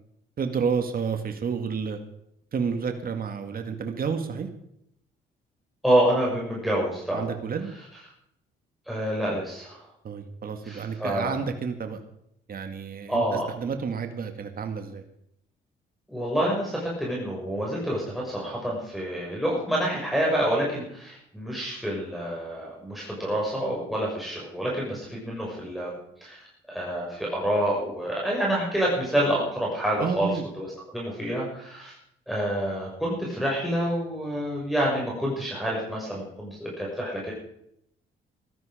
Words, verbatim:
في دراسة، في شغل، في مذاكرة مع أولاد، أنت متجوّز صحيح؟ آه، أنا م متجوّز طبعًا. عندك ولاد؟ آآ لأ لسه. طيب خلاص يبقى ف هنتك عندك أنت بقى، يعني أنت آه. استخداماته معاك بقى كانت عاملة إزاي؟ والله أنا استفدت منّه وما زلت باستفاد صراحةً في اللي هو في مناحي الحياة بقى، ولكن مش في ال مش في الدراسة ولا في الشغل، ولكن باستفيد منّه في ال آآ في آراء و يعني هاحكي لك مثال أقرب حاجة آه خالص قُل. كنت باستخدمه فيها. آآ كنت في رحلة ويعني ما كنتش عارف مثلًا كنت كانت رحلة كده